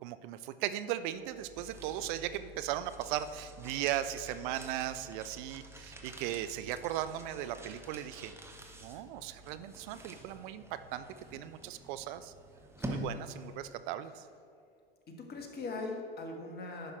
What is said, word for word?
Como que me fue cayendo el veinte después de todo, o sea, ya que empezaron a pasar días y semanas y así, y que seguía acordándome de la película y dije: "No, o sea, realmente es una película muy impactante que tiene muchas cosas muy buenas y muy rescatables". ¿Y tú crees que hay alguna